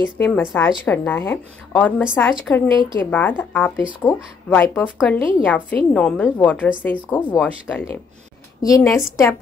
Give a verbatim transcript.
इस पे मसाज करना है और मसाज करने के बाद आप इसको वाइप ऑफ कर लें या फिर नॉर्मल वाटर से इसको वॉश कर लें। ये नेक्स्ट स्टेप